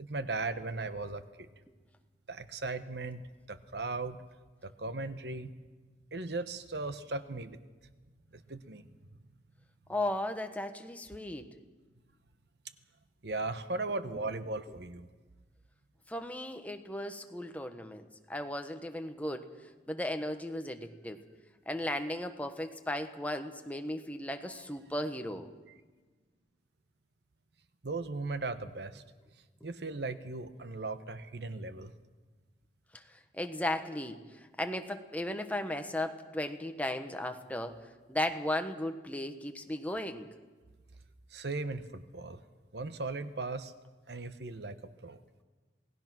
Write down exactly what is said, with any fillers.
with my dad when I was a kid. The excitement, the crowd, the commentary, it just uh, struck me with, with with me. Oh, that's actually sweet. Yeah, what about volleyball for you? For me, it was school tournaments. I wasn't even good, but the energy was addictive. And landing a perfect spike once made me feel like a superhero. Those moments are the best. You feel like you unlocked a hidden level. Exactly. And if even if I mess up twenty times after, that one good play keeps me going. Same in football. One solid pass and you feel like a pro.